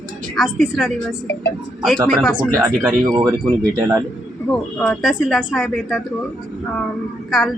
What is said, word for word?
आज तिसरा दिवस आहे. एक मे पासून कुठले अधिकारी वगैरे कोणी भेटायला आले? हो, तहसीलदार साहेब येतात रोज. काल